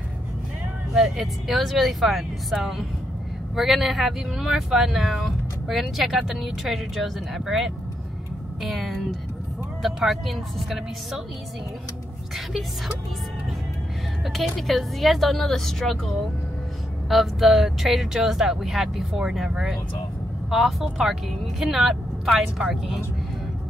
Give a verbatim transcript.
But it's it was really fun. So we're gonna have even more fun now. We're gonna check out the new Trader Joe's in Everett, and the parking is just gonna be so easy. It's gonna be so easy. Okay, because you guys don't know the struggle of the Trader Joe's that we had before in Everett. Oh, it's awful. Awful parking. You cannot find parking.